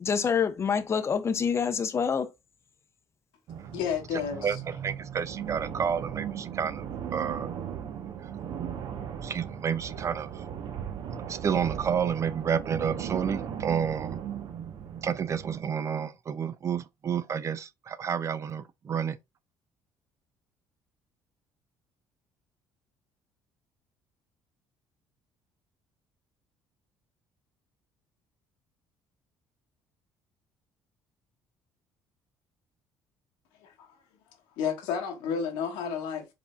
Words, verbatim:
Does her mic look open to you guys as well? Yeah, it does. I think it's because she got a call, and maybe she kind of, uh, excuse me, maybe she kind of still on the call and maybe wrapping it up shortly. Um, I think that's what's going on. But we'll, we'll, we'll I guess, however I want to run it. Yeah, because I don't really know how to like